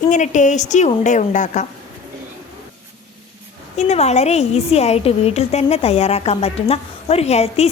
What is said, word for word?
ഇങ്ങനെ ടേസ്റ്റി ഉണ്ട ഉണ്ടാക്കാം. ഇന്ന് വളരെ ഈസി ആയിട്ട് വീട്ടിൽ തന്നെ തയ്യാറാക്കാൻ പറ്റുന്ന ഒരു ഹെൽത്തി